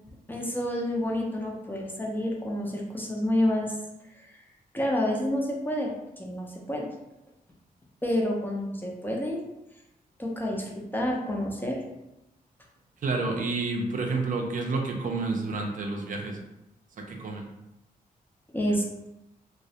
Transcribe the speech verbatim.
Eso es muy bonito, ¿no? Poder salir, conocer cosas nuevas. Claro, a veces no se puede, porque no se puede, pero cuando se puede, toca disfrutar, conocer. Claro, y por ejemplo, ¿qué es lo que comes durante los viajes? O sea, ¿qué comen? Es